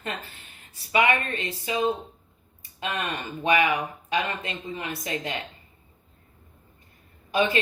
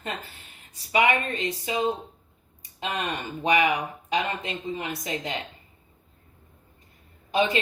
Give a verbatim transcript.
Spider is so, um, wow. I don't think we want to say that. Okay.